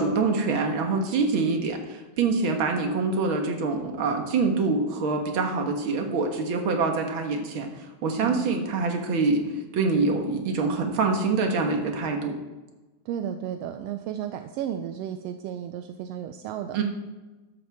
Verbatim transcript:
主动权，然后积极一点，并且把你工作的这种呃进度和比较好的结果直接汇报在他眼前，我相信他还是可以对你有一种很放心的这样的一个态度。对的对的，那非常感谢你的这一些建议，都是非常有效的。嗯。